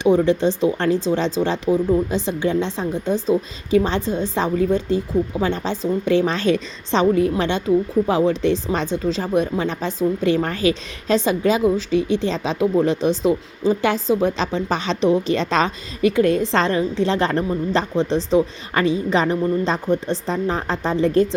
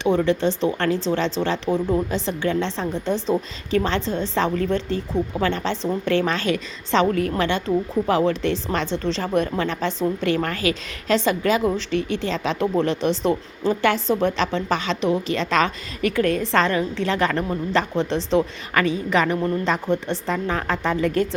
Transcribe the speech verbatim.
ओरडत असतो आणि जोराजोरात ओरडून सगळ्यांना सांगत असतो की माझं सावलीवरती खूप मनापासून प्रेम आहे, सावली मला तू खूप आवडतेस, माझं तुझ्यावर मनापासून प्रेम आहे. ह्या सगळ्या गोष्टी इथे आता तो बोलत असतो. त्याचसोबत आपण पाहतो की आता इकडे सारंग तिला गाणं म्हणून दाखवत असतो आणि गाणं म्हणून दाखवत असताना आता लगेच